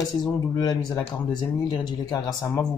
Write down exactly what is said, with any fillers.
La saison double la mise à la quarante-deuxième ligne, les Red J L K grâce à Mavou.